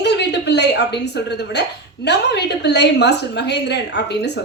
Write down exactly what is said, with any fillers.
எங்கள் வீட்டு பிள்ளை அப்படின்னு சொல்றதை விட நம்ம வீட்டு பிள்ளை மாஸ்டர் மகேந்திரன் அப்படின்னு சொல்றோம்.